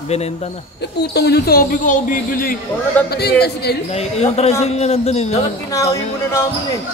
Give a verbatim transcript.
Binenta na. Eh putang yun sabi ko ako bibili. Pati yung tricycle? Yung tricycle na nandun eh. Dapat kinahoy mo na namin eh.